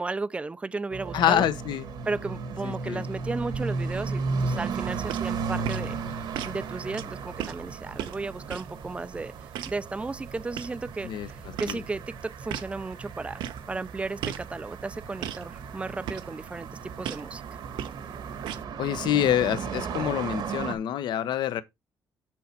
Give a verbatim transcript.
O algo que a lo mejor yo no hubiera buscado, Ah, sí. pero que Sí, como que sí. las metían mucho en los videos y, pues, al final se hacían parte de de tus días, pues, como que también dices: "A ver, voy a buscar un poco más de de esta música". Entonces, siento que De esto, que sí, sí. que TikTok funciona mucho para para ampliar este catálogo, te hace conectar más rápido con diferentes tipos de música. Oye, sí, eh, as es como lo mencionas, ¿no? Y ahora de re